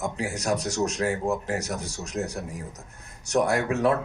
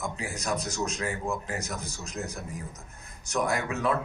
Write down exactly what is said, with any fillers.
अपने हिसाब से सोच रहे हैं, वो अपने हिसाब से सोच रहे हैं, ऐसा नहीं होता. सो आई विल नॉट